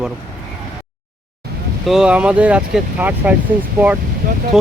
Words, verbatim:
তো আমাদের আজকে থার্ড সাইট সিইং স্পট